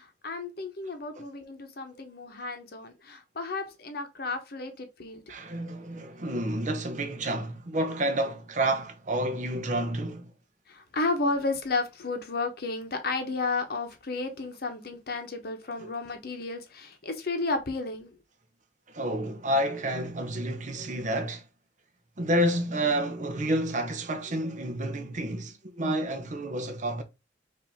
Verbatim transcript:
I'm thinking about moving into something more hands on, perhaps in a craft related field. Hmm, that's a big jump. What kind of craft are you drawn to? I have always loved woodworking. The idea of creating something tangible from raw materials is really appealing. Oh, I can absolutely see that. There's um, a real satisfaction in building things. My uncle was a carpenter.